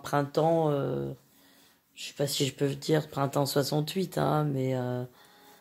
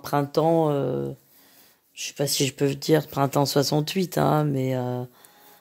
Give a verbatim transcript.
printemps, euh, je sais pas si je peux dire printemps soixante-huit, hein, mais euh,